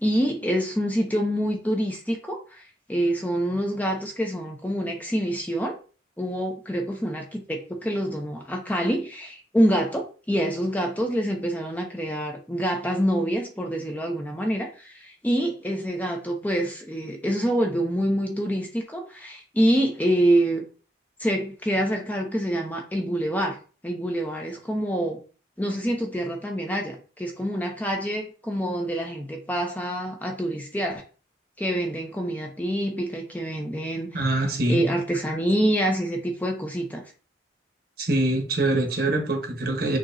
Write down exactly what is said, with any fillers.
y es un sitio muy turístico. Eh, son unos gatos que son como una exhibición. Hubo, creo que fue un arquitecto que los donó a Cali, un gato, y a esos gatos les empezaron a crear gatas novias, por decirlo de alguna manera, y ese gato, pues, eh, eso se volvió muy, muy turístico y eh, se queda cerca de lo que se llama el bulevar. El bulevar es como, no sé si en tu tierra también haya, que es como una calle como donde la gente pasa a turistear, que venden comida típica y que venden Ah, eh, sí, artesanías y ese tipo de cositas. sí, chévere, chévere, porque creo que hay